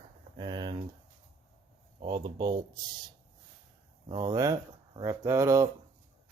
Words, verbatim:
and all the bolts and all that. Wrap that up,